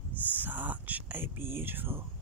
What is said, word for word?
Such a beautiful